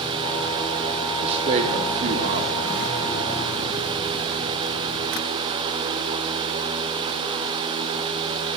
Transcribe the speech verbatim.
Stay a few hours.